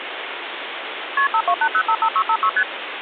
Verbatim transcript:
(no speech)